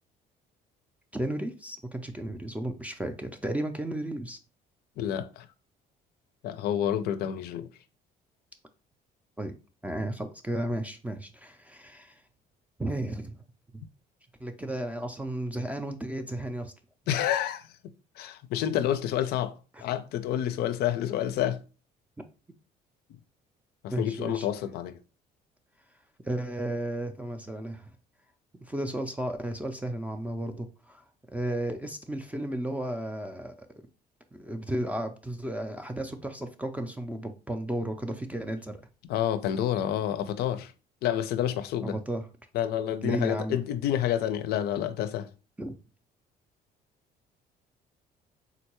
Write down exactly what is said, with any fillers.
كيانو ريفز؟ ما كانش كيانو ريفز والله، مش فاكر، تقريبا كيانو ريفز. لا. لا، هو روبرت داوني جونيور. طيب آه خلاص كده، ماشي ماشي. هي شكلك كده يعني اصلا زهقان، وانت جاي تزهقني اصلا. مش انت اللي قلت سؤال صعب؟ قعدت تقول لي سؤال سهل سؤال سهل. بس نجيب ماشي سؤال ماشي. متوسط بعد كده. آه طب مثلا، المفروض ده سؤال صع... سؤال سهل نوعا ما برضه. آه اسم الفيلم اللي هو بت... بت... احداثه بتحصل في كوكب اسمه ب- بندورا كده، فيه كائنات زرقاء. اه بندورا، اه افاتار. لا بس ده مش محسوب ده. افاتار. لا لا لا، اديني ليه حاجة يا ت- عم؟ اديني حاجة تانية. لا لا لا، ده سهل.